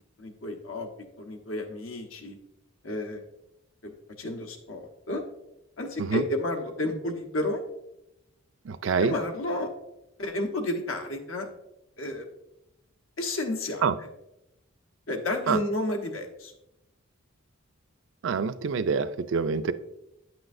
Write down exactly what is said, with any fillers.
con i tuoi hobby, con i tuoi amici, ehm, facendo sport, anziché Mh-mh. chiamarlo tempo libero, Okay. chiamarlo tempo di ricarica, ehm, Ah. essenziale. ceh dagli un Ah. nome diverso. Ah, è un'ottima idea effettivamente.